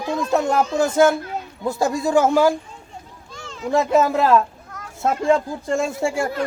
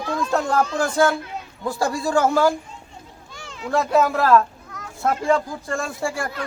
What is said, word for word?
প্রতিষ্ঠান লাভ করেছেন মুস্তাফিজুর রহমান, উনাকে আমরা সাফিয়া ফুড চ্যালেঞ্জ থেকে একটা